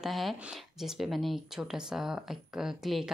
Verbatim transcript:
है जिस पे मैंने एक छोटा सा एक क्ले का